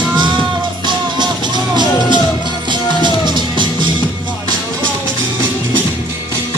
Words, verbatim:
(no speech)